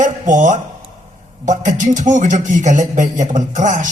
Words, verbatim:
airport buat kejing tu kerja kita let baik ya keban crash